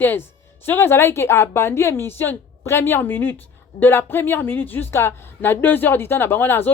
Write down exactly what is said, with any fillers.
thèse. Ce que ça a bandé émission première minute, de la première minute jusqu'à deux heures du temps,